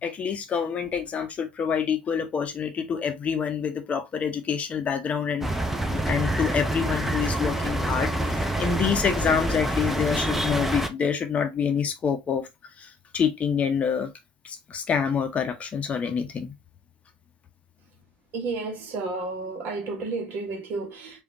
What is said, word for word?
At least government exams should provide equal opportunity to everyone with a proper educational background, and and to everyone who is working hard. In these exams, at least there should no be there should not be any scope of cheating and uh, s- scam or corruptions or anything. Yes, uh, I totally agree with you.